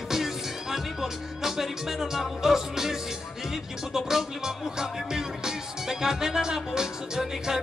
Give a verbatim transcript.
λύση. Ανήμποροι να περιμένω να μου δώσουν λύση. Οι ίδιοι που το πρόβλημα μου είχαν δημιουργήσει. Με κανέναν από έξω δεν είχα